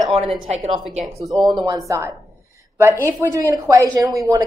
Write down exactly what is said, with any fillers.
on and then take it off again because it was all on the one side. But if we're doing an equation, we want to